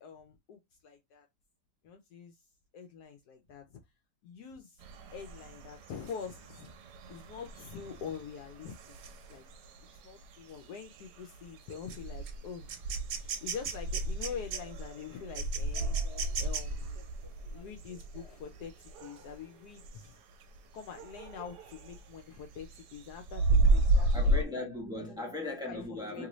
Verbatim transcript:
um hooks like that, you want to use headlines like that, use headline that first is not too unrealistic. Like it's not too un- when people see it, they won't feel like, oh, it's just like, you know, headlines that they will feel like, eh, um read this book for thirty days. I will read, come and learn how to make money for thirty days, and after thirty days start I've read making that book, but I've read that kind of book, but I've never five hundred